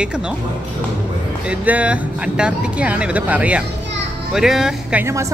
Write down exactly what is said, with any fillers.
കേൾക്കുന്നോ? ഇത് അന്റാർട്ടിക്കയാണ് ഇവിടെ പറയാം. ഒരു കഴിഞ്ഞ മാസം